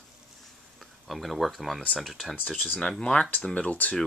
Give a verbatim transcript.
I'm going to work them on the center ten stitches, and I've marked the middle two